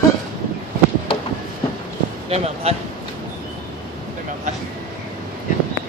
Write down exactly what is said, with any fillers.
两秒拍，两秒拍。